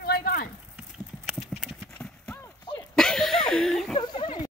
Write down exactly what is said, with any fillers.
Light on. Oh, shit. It's okay. It's okay.